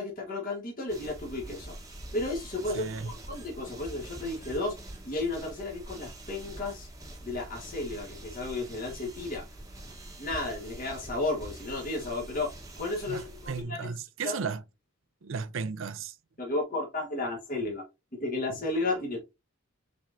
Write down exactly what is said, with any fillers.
que está crocantito, le tirás tuco y queso. Pero eso se puede sí. hacer un montón de cosas, por eso yo te dije dos, y hay una tercera que es con las pencas de la acelga, que es algo que en general se tira. Nada, tiene que dar sabor, porque si no, no tiene sabor, pero con eso... Las pencas. ¿Qué son las, las pencas? Lo que vos cortás de la acelga. Viste que la acelga tiene